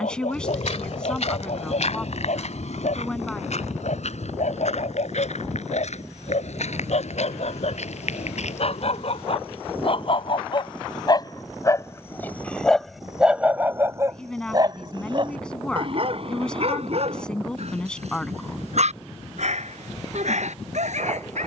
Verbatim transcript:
and she wished that she had some other girl to walk with her, so went by her. Even after these many weeks of work, there was hardly a single finished article.